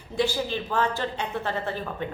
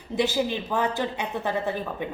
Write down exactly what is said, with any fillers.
দেশে নির্বাচন এত তাড়াতাড়ি হবে না।